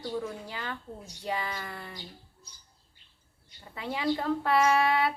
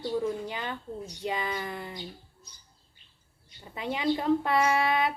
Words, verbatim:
turunnya hujan. Pertanyaan keempat,